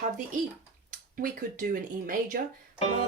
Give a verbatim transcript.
have the E. We could do an E major.